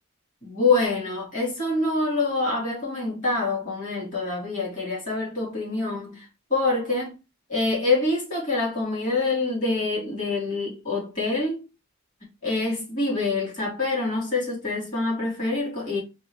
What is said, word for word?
Bueno, eso no lo había comentado con él todavía. Quería saber tu opinión porque eh, he visto que la comida del, de- del hotel es diversa, pero no sé si ustedes van a preferir co- ir